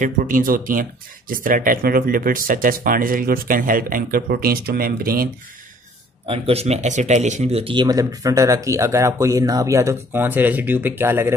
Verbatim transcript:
proteins होती हैं, जिस तरह attachment of lipids such as farnesyl groups can help anchor proteins to membrane, और कुछ में acetylation भी होती है। मतलब डिफरेंट तरह की, अगर आपको ये ना भी याद हो कि कौन से रेसिड्यू पे क्या लग रहा है